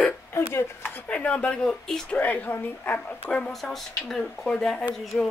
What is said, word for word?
Okay, right now I'm about to go Easter egg hunting at my grandma's house. I'm gonna record that as usual.